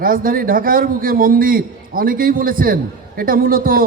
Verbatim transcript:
রাজধানী ঢাকার বুকে মন্দির অনেকেই বলেছেন এটা মূলত